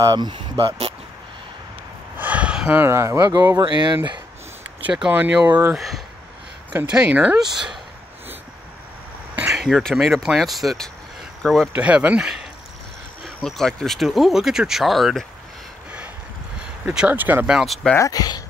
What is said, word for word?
Um, but, all right, we'll go over and check on your containers, your tomato plants that grow up to heaven. Look like they're still, ooh, look at your chard. Your chard's kind of bounced back.